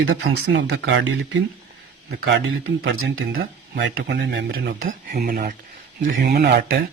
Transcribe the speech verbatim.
The function of the cardiolipin. The cardiolipin present in the mitochondrial membrane of the human heart. जो human heart है